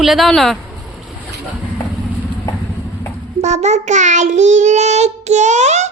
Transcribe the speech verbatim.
খুলে দাও না বাবা, কালি রেখে